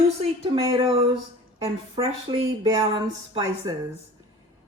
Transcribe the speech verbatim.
juicy tomatoes, and freshly balanced spices.